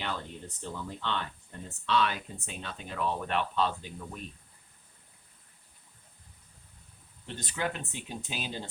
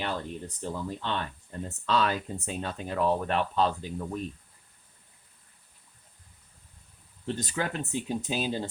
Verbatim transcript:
reality, it is still only I. And this I can say nothing at all without positing the we. The discrepancy contained in a